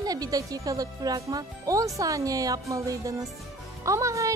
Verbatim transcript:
Bir dakikalık fragman on saniye yapmalıydınız. Ama her